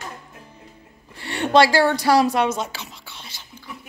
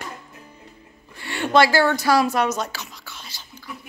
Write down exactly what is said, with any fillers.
Like, there were times I was like, oh my gosh, oh my God.